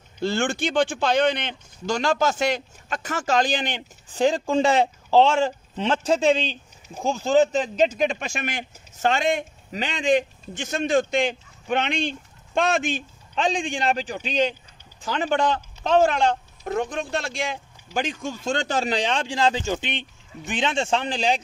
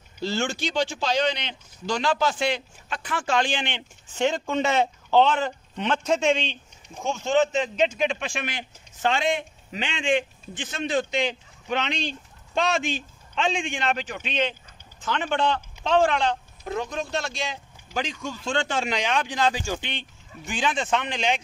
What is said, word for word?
लुड़की बुच पाए हुए ने, दोनों पासे अखां कालियां ने, सिर कुंड है और मत्थे ते भी खूबसूरत गिट गिट पशम है। सारे मैं दे जिस्म दे उत्ते पुरानी पा दी आली दी जनाब झोटी है। थन बड़ा पावर वाला रुक रुक दा लग्या है, बड़ी खूबसूरत और नायाब जनाब झोटी वीरां दे सामने लै